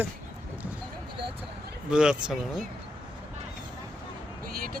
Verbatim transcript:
বোঝা যাচ্ছে না, না? এটা